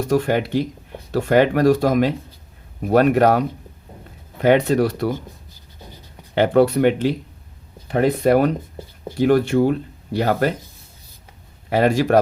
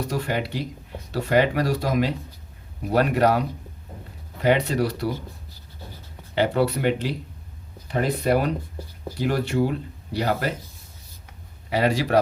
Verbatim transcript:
दोस्तों फ़ैट की, तो फ़ैट में दोस्तों हमें वन ग्राम फैट से दोस्तों approximately thirty seven kilo joule यहाँ पे एनर्जी प्राप्त